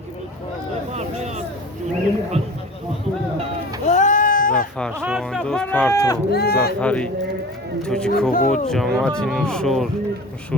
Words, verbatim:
Zafer Şavandoz Parto Zafari Tujikovo Cemaati Nushur